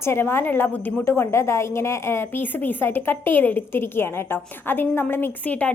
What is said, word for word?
ചിരവാനുള്ള ബുദ്ധിമുട്ട് കൊണ്ട് ദാ ഇങ്ങനെ പീസ് പീസായിട്ട് കട്ട് ചെയ്തെടുത്തിരിക്കുകയാണ് കേട്ടോ. അതിന് നമ്മൾ മിക്സിയിട്ട്